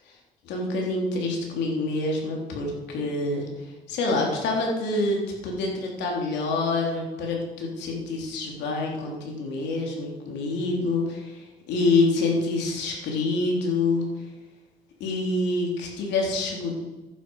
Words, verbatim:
Estou um bocadinho triste comigo mesma porque, sei lá, gostava de te poder tratar melhor para que tu te sentisses bem contigo mesmo e comigo e te sentisses querido e que tivesses